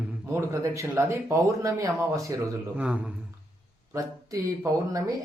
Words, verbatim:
మూడు ప్రదక్షిణలు. అది పౌర్ణమి అమావాస్య రోజుల్లో. ప్రతి పౌర్ణమి